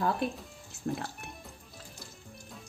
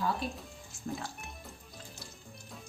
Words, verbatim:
ढाके इसमें डालते हैं।